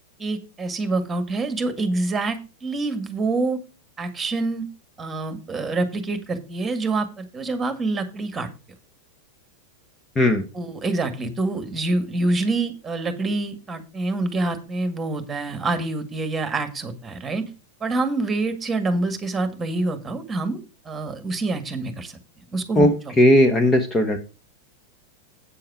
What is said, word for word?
एक ऐसी वर्कआउट है जो एग्ज़ैक्टली वो एक्शन अ, रेप्लिकेट करती है जो आप करते हो जब आप लकड़ी काटते हो। हुँ, तो एग्ज़ैक्टली तो यू यूजुअली अ, लकड़ी काटते हैं, उनके हाथ में वो होता है, आरी होती है या एक्स होता है, राइट? बट हम वेट्स या डंबल्स के साथ वही वर्कआउट हम अ, उसी एक्शन में कर सकते हैं। उसको वुड चॉप। Okay, understood.